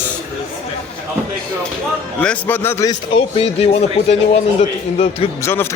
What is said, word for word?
Last but not least, O P, do you want to put anyone in the in the zone of